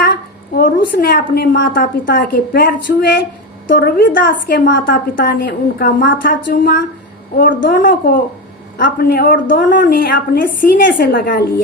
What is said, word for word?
और उसने अपने माता पिता के पैर छुए तो रविदास के माता पिता ने उनका माथा चूमा और दोनों को अपने और दोनों ने अपने सीने से लगा लिया।